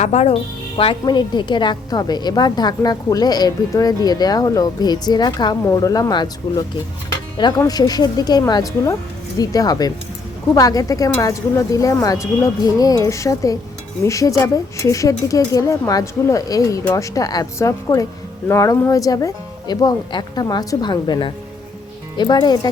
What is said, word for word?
আবারও কয়েক মিনিট ঢেকে রাখতে হবে। এবার ঢাকনা খুলে এর ভিতরে দিয়ে দেওয়া হলো ভেজে রাখা মৌরলা মাছগুলোকে। এরকম শেষের দিকে এই মাছগুলো দিতে হবে। খুব আগে থেকে মাছগুলো দিলে মাছগুলো ভেঙে এর সাথে মিশে যাবে। শেষের দিকে গেলে মাছগুলো এই রসটা অ্যাবজর্ব করে নরম হয়ে যাবে এবং একটা মাছও ভাঙবে না। এবারে এটা